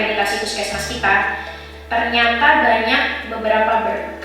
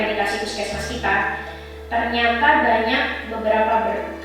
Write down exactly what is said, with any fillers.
aplikasi Puskesmas kita, ternyata banyak beberapa